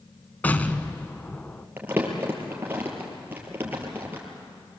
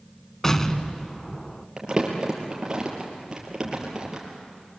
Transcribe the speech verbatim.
(no speech)